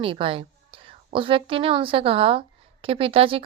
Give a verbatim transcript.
नहीं पाए। उस व्यक्ति ने उनसे कहा कि पिताजी